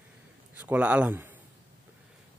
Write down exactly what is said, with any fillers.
Sekolah alam.